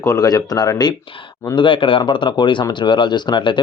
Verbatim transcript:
కోళ్ళుగా చెప్తున్నారండి. ముందుగా ఇక్కడ కనపడుతున్న కోడికి సంబంధించిన వివరాలు చూసుకున్నట్లయితే